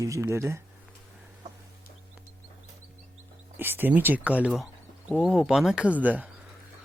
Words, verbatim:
civcivleri. İstemeyecek galiba. Oo, bana kızdı.